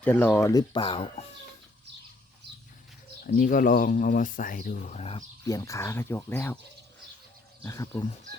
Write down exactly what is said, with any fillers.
จะรอหรือเปล่าอันนี้ก็ลองเอามาใส่ดูนะครับเปลี่ยนขากระจกแล้วนะครับผม